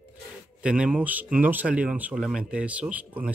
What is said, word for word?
Tenemos, no salieron solamente esos, con